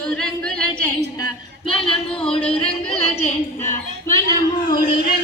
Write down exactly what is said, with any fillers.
రంగుల జంట మన మూడు రంగుల జంట మన మూడు